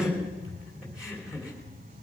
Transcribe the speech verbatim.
(no speech)